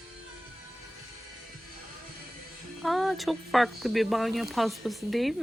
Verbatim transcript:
Aa, çok farklı bir banyo paspası değil mi?